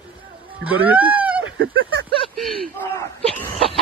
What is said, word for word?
You better hit this.